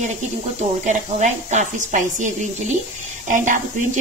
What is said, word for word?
रखी जिनको तोड़ कर रखा हुआ है, काफी स्पाइसी है ग्रीन चिली। एंड आप ग्रीन